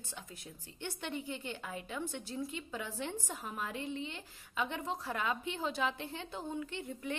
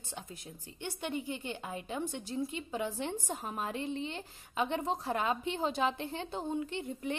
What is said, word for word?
sufficiency, इस तरीके के आइटम्स जिनकी प्रेजेंस हमारे लिए अगर वो खराब भी हो जाते हैं तो उनकी रिप्लेस